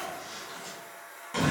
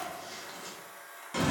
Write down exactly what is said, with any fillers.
(no speech)